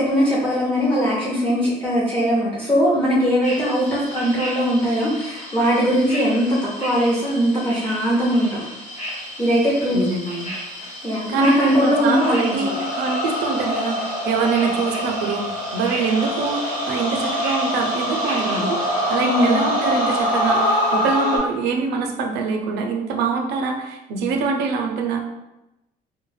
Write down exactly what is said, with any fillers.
చెప్పగలం కానీ వాళ్ళ యాక్షన్స్ ఏమి చేయాలన్నమాట. సో మనకి ఏవైతే అవుట్ ఆఫ్ కంట్రోల్లో ఉంటాయో వాటి గురించి ఎంత తక్కువ ఆలోచిస్తే అంత ప్రశాంతంగా ఉంటాం. ఇదైతే కానీ కంట్రోల్ అనిపిస్తూ ఉంటుంది కదా ఎవరైనా చూసినప్పుడు మరి ఎందుకు ఇంత చక్కగా ఉంటారు ఎందుకు అడిగాను అలా ఎలా ఉంటారు ఇంత చక్కగా ఒకరినొకరు ఏమి మనస్పర్ధ లేకుండా ఇంత బాగుంటారా, జీవితం అంటే ఇలా ఉంటుందా